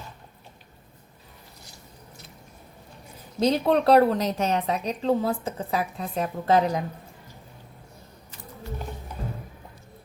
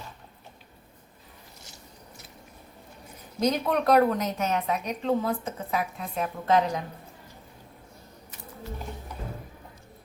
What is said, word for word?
બિલકુલ કડવું નહીં થાય આ શાક, એટલું મસ્ત શાક થશે આપણું કારેલાનું.